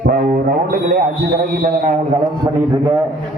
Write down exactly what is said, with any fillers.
ரவுண்டுகளே அஞ்சு கணக்கு இல்லைங்க நான் உங்களுக்கு அலௌன்ஸ் பண்ணிட்டு இருக்கேன்.